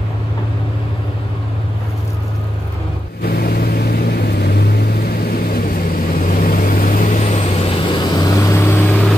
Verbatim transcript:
(no speech)